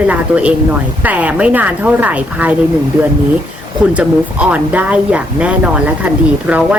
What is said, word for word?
เวลาตัวเองหน่อยแต่ไม่นานเท่าไหร่ภายในหนึ่งเดือนนี้คุณจะ move on ได้อย่างแน่นอนและทันทีเพราะว่า